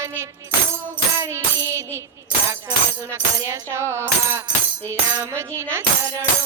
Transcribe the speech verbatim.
ને ઉગારી લીધી રાક્ષસોના કર્યા સહા શ્રી રામજીના ચરણો